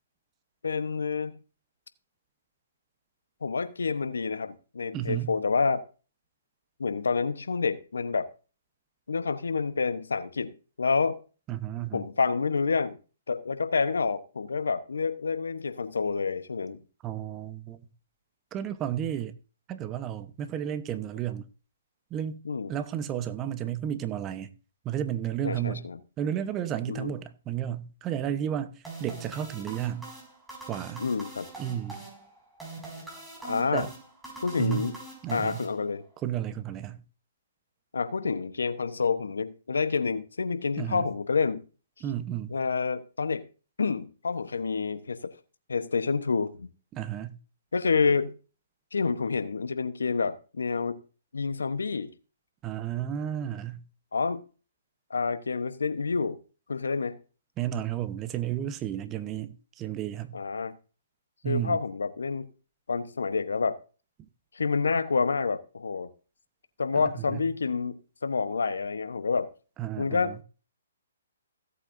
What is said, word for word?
เป็นผมว่าเกมมันดีนะครับใน อือฮึ พี เอส โฟร์ แต่ว่าเหมือนตอนนั้นช่วงเด็กมันแบบด้วยความที่มันเป็นภาษาอังกฤษแล้วอือฮึอือฮึผมฟังไม่รู้เรื่องแต่แล้วก็แปลไม่ออกผมก็แบบเลือกเลือกเล่นเกมคอนโซลเลยช่วงนั้นอ๋อก็ด้วยความที่ถ้าเกิดว่าเราไม่ค่อยได้เล่นเกมเนื้อเรื่องเล่นอืมแล้วคอนโซลส่วนมากมันจะไม่ค่อยมีเกมออนไลน์ไงมันก็จะเป็นเนื้อเรื่องทั้งหมดใช่ใช่ใช่แล้วเนื้อเรื่องก็เป็นภาษาอังกฤษทั้งหมดอ่ะมันก็เข้าใจได้ที่ว่าเด็กจะเข้าถึงได้ยากกว่าอืมครับอืมอ่าแต่พูดถึงอืมอ่าอ่าฮะคุณเอากันเลยคุณกันเลยคุณกันเลยอ่ะอ่าพูดถึงเกมคอนโซลผมนึกได้เกมหนึ่งซึ่งเป็นเกมที่พ่ออ่าฮะผมก็เล่นอืมอืมเอ่อตอนเด็กพ่อผมเคยมี PlayStation ทู อ่าฮะก็คือที่ผมผมเห็นมันจะเป็นเกมแบบแนวยิงซอมบี้อ่าอ๋ออ่าเกม Resident Evil คุณเคยเล่นไหมแน่นอนครับผม Resident Evil สี่นะเกมนี้เกมดีครับอ่าอืมคือพ่อผมแบบเล่นตอนสมัยเด็กแล้วแบบคือมันน่ากลัวมากแบบโอ้โหซอมบอ่าฮะซอมบี้กินสมองไหลอะไรเงี้ยผมก็แบบอ่ามันก็อ่า